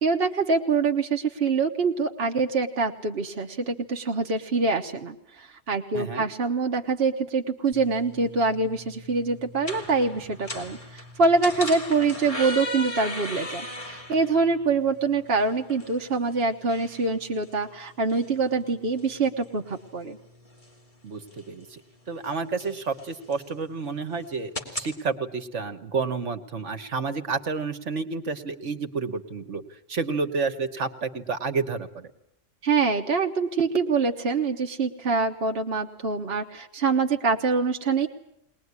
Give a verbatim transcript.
কেউ দেখা যায় পুরোনো বিশ্বাসে ফিরলেও কিন্তু আগের যে একটা আত্মবিশ্বাস সেটা কিন্তু সহজে আর ফিরে আসে না। আর কেউ হ্যাঁ, হ্যাঁ। ভারসাম্য দেখা যায় এক্ষেত্রে একটু খুঁজে নেন, যেহেতু আগের বিশ্বাসে ফিরে যেতে পারে না তাই এই বিষয়টা করেন। ফলে দেখা যায় পরিচয় বোধও কিন্তু তার বদলে যায়। এই ধরনের পরিবর্তনের কারণে কিন্তু সমাজে এক ধরনের সৃজনশীলতা আর নৈতিকতার দিকেই বেশি একটা প্রভাব পড়ে। বুঝতে পেরেছি। তবে আমার কাছে সবচেয়ে স্পষ্টভাবে মনে হয় যে শিক্ষা প্রতিষ্ঠান, গণমাধ্যম আর সামাজিক আচার অনুষ্ঠানেই কিন্তু আসলে এই যে পরিবর্তনগুলো, সেগুলোতে আসলে ছাপটা কিন্তু আগে ধরা পড়ে। হ্যাঁ, এটা একদম ঠিকই বলেছেন। এই যে শিক্ষা, গণমাধ্যম আর সামাজিক আচার অনুষ্ঠানেই